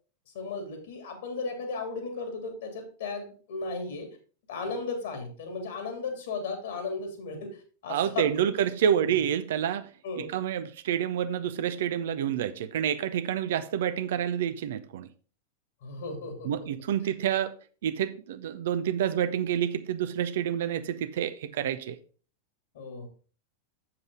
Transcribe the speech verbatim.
समजलं, की आपण जर एखाद्या आवडीने करतो तर त्याच्यात त्याग नाहीये, तर आनंदच आहे. तर म्हणजे आनंदच शोधा, तर आनंदच मिळेल अहो, असं आपण तेंडुलकरचे वडील त्याला हं. एका मे स्टेडियमवरनं दुसऱ्या स्टेडियमला घेऊन जायचे. कारण एका ठिकाणी जास्त बॅटिंग करायला द्यायची नाहीत कोणी. हो, हो, हो, मग हो. इथून तिथे इथे द द दोन तीन तास बॅटिंग केली, की ते दुसऱ्या स्टेडियमला न्यायचे तिथे हे करायचे. हो.